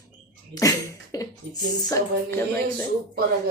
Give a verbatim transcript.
super ಆಗಿ